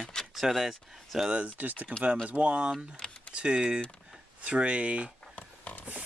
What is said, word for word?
So there's, so there's, just to confirm, there's one, two, three,